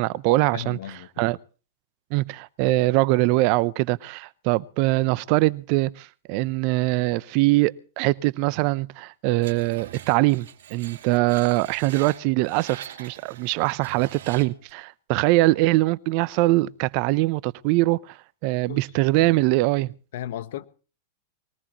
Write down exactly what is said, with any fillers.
انا بقولها عشان تمام قصدك اه. انا مم. آه، الراجل اللي وقع وكده. طب آه، نفترض آه، ان آه، في حتة مثلا آه، التعليم. انت احنا دلوقتي للأسف مش مش في احسن حالات التعليم. تخيل ايه اللي ممكن يحصل كتعليم وتطويره آه، بص، باستخدام ال إيه آي. فاهم قصدك.